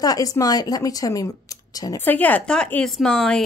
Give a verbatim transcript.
that is my, let me turn me, turn it. So yeah, that is my